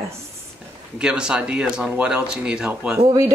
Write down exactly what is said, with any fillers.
Yes. Give us ideas on what else you need help with. We'll be